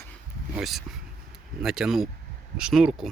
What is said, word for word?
Ось натягнув шнурку